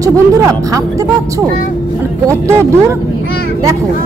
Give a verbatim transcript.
বন্ধুরা ভাবতে পারছো কত দূর দেখো।